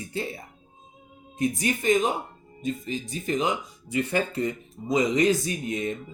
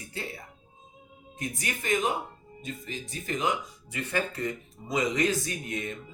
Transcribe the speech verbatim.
cité qui est différent du, différent du fait que moi résigné